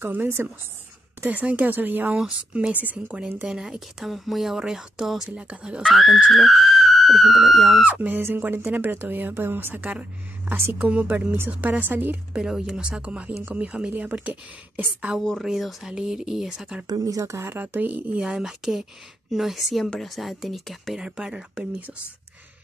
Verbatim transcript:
Comencemos. Ustedes saben que nosotros llevamos meses en cuarentena y que estamos muy aburridos todos en la casa. O sea, acá en Chile, por ejemplo, llevamos meses en cuarentena, pero todavía podemos sacar así como permisos para salir. Pero yo no saco, más bien con mi familia, porque es aburrido salir y sacar permiso a cada rato. Y, y además que no es siempre, o sea, tenéis que esperar para los permisos.